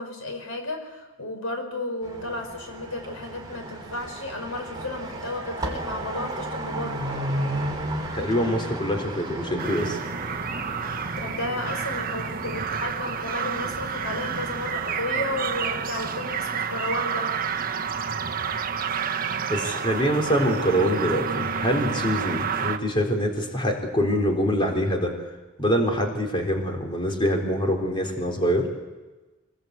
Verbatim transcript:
مفيش اي حاجه. وبرده طلع على السوشيال ميديا كل حاجات ما تنفعش. انا مره شفت لها محتوى كانت مع باباها بتشتم باباها تقريبا مصر كلها شافته مش انت بس. طب ده اصلا انا كنت حابه ان كمان الناس فتحت عليها كذا مره قضيه وعرفوني اسم كروان ده. بس خلينا مثلا من كروان دلوقتي، هل سوزي انت شايفه ان هي تستحق كل الهجوم اللي عليها ده بدل ما حد يفهمها والناس بيهاجموها رغم ان هي سنها صغير؟